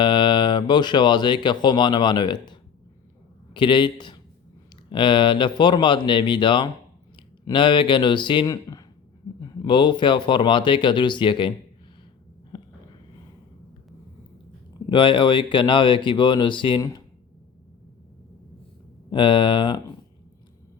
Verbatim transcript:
بەو شێوازەیە کە خۆمانەمانەوێت کرێیت لە فۆرمات نێمیدا ناوێگە نووسین بەو فۆرماتەی کە دروستیەکەین. دوای ئەوەی کە ناوێکی بۆ نووسین